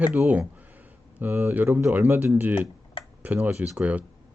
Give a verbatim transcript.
해도 어, 여러분들 얼마든지 변형할 수 있을 거예요.